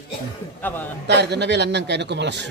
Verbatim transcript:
Tayo na bilang nang kayo na kumalas.